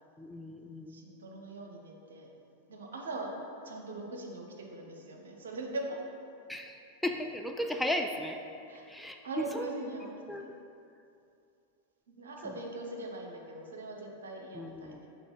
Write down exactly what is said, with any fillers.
うんうんシントロのように寝て、でも朝はちゃんとろくじに起きてくるんですよね。それでも、うん。ろくじ早いですね。あ、え、そんろくじに起きて、朝勉強すればいいんだけど、それは絶対嫌みたいで。